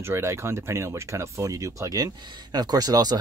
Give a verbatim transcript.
Android icon depending on which kind of phone you do plug in. And of course it also